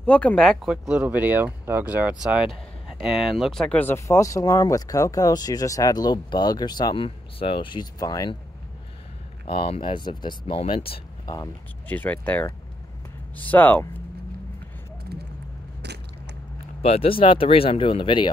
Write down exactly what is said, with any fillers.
Welcome back. Quick little video. Dogs are outside. And looks like there's a false alarm with Coco. She just had a little bug or something. So she's fine. Um, as of this moment. Um, she's right there. So. But this is not the reason I'm doing the video.